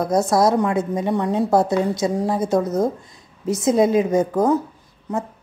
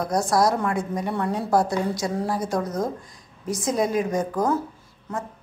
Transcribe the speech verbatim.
ಇವಾಗ ಸಾರು ಮಾಡಿದ ಮೇಲೆ ಮಣ್ಣಿನ ಪಾತ್ರೆಯನ್ನು ಚೆನ್ನಾಗಿ ತೊಳೆದು ಬಿಸಿಲಲ್ಲಿ ಇಡಬೇಕು. ಮತ್ತು